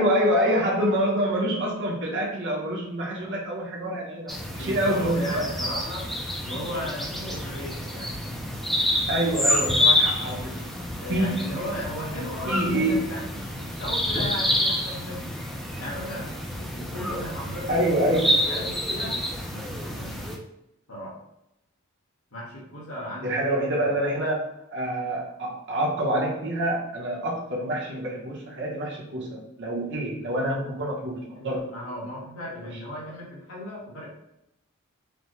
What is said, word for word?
ايوه ايوه، اي حد النهارده ملوش اصلا في الاكل او ملوش في المحاشي يقول لك اول حاجه ورق العنب، كتير قوي في الوقت ده. ايوه ايوه صراحه. في في ايه؟ ايوه ايوه صراحة محشي الكوسة دي الحاجه عندي. الوحيده بقى اللي انا هنا آه، اعقب عليك فيها. انا اكتر محشي ما بحبوش في حياتي محشي الكوسه. لو ايه، لو انا هاخد مكرونه اطلبه مش محضره. ما هو ما هو في فرق بين ان هو يتعمل في الحلة وفرق